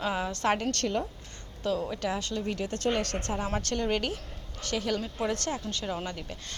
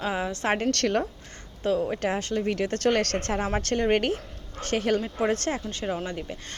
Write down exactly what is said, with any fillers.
Sudden ছিল, তো এটা আসলে ভিডিওতে চলে এসেছে। আর আমার ছেলে রেডি, সে হেলমেট পরেছে, এখন সে রওনা দিবে।